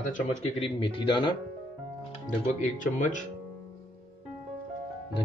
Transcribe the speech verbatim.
आधा चम्मच के करीब मेथी दाना, लगभग एक चम्मच